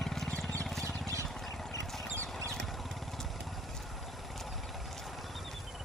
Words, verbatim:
(no speech)